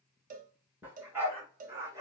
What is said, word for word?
(no speech)